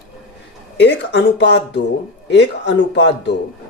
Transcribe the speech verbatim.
एक अनुपात दो एक अनुपात दो